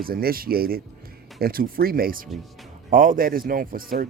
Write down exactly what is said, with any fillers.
was initiated into Freemasonry. All that is known for certain